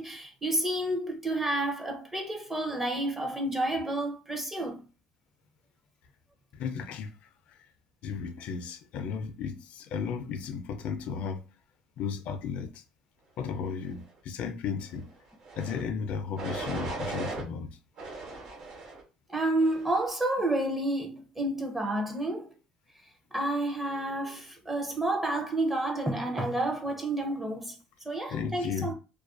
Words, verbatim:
You seem to have a pretty full life of enjoyable pursuit. I like to keep the routines. I love it. I love it's important to have those outlets. What about you? Besides painting, are there any other hobbies you are passionate about? I'm also really into gardening. I have a small balcony garden and I love watching them grow. So, yeah, Thank thank you so you.